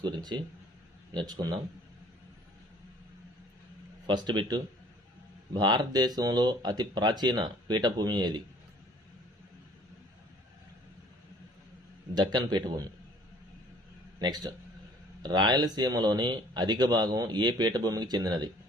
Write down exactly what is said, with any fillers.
గురించి నేర్చుకుందాం. First bit, భారతదేశంలో అతి ప్రాచీన పీఠభూమి ఏది? దక్కన్ పీఠభూమి. నెక్స్ట్, రాయలసీమలోని అధిక భాగం ఏ పీఠభూమికి చెందినది?